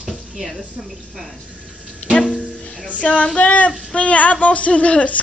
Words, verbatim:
Yeah, this is going to be fun. Yep. So I'm going to clean out most of the